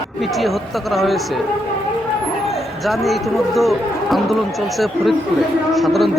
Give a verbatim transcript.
পিটিয়ে হত্যা করা হয়েছে, যা নিয়ে ইতিমধ্যে আন্দোলন চলছে ফরিদপুরে। সাধারণ